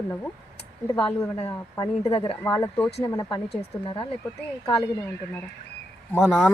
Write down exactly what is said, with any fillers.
చేస్తున్నావు అంటే వాళ్ళు ఏమైనా పని ఇంటి దగ్గర వాళ్ళకి తోచిన ఏమైనా పని చేస్తున్నారా లేకపోతే ఖాళీగానే ఉంటున్నారా? మా నాన్న